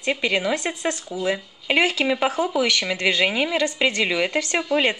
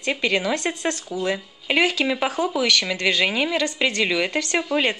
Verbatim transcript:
переносятся скулы. Легкими похлопывающими движениями распределю это все по лицу.